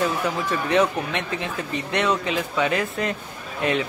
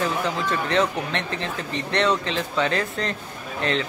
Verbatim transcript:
les gusta mucho el video, comenten este video qué les parece. El